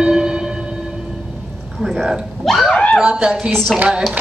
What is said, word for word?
Oh my god. Brought that piece to life.